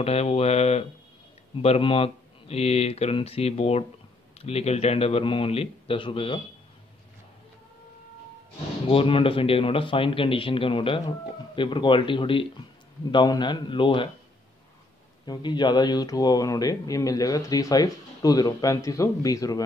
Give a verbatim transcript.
है वो है बर्मा, ये currency board legal tender Burma only, दस रुपये का। गवर्नमेंट ऑफ इंडिया का नोट है, फाइन कंडीशन का नोट है। पेपर क्वालिटी थोड़ी डाउन है, लो है, क्योंकि ज़्यादा यूज हुआ हुआ नोट है। ये मिल जाएगा थ्री फाइव टू ज़ीरो पैंतीस सौ बीस रुपये।